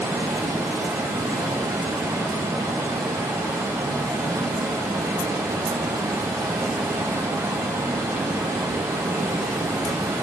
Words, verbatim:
(no speech)